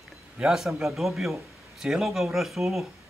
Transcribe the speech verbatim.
Ja sam ga dobio cijeloga u rasulu,